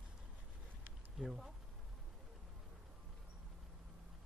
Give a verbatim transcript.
Jo.